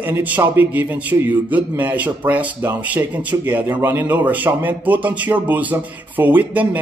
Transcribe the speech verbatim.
And it shall be given to you, good measure, pressed down, shaken together, and running over, shall men put unto your bosom, for with the